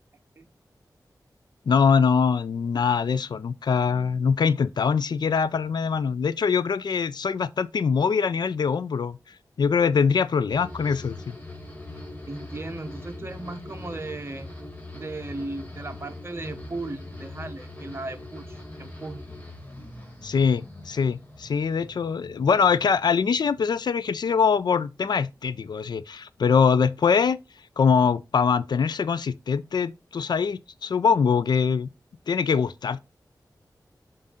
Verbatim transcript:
No, no, nada de eso. Nunca, nunca he intentado ni siquiera pararme de mano. De hecho, yo creo que soy bastante inmóvil a nivel de hombro. Yo creo que tendría problemas con eso, sí. Entiendo, entonces tú eres más como de, del- de la parte de pull, de jale, que la de push, que empuje. Sí, sí, sí, de hecho, eh, bueno, es que a- al inicio yo empecé a hacer ejercicio como por temas estéticos, sí, pero después, como para mantenerse consistente, tú sabes, supongo que tiene que gustar.